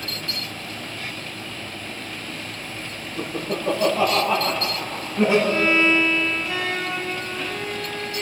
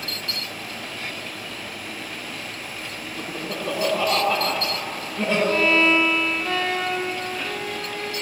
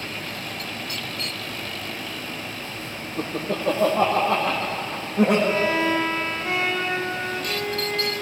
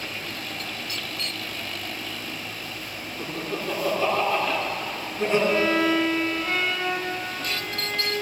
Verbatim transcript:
(no speech)